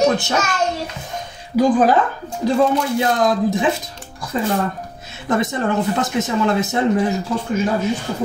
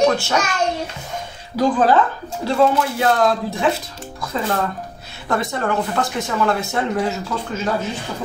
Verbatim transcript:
pot de chaque. Donc voilà, devant moi il y a du Dreft pour faire la, la vaisselle. Alors on fait pas spécialement la vaisselle, mais je pense que j'ai la vue.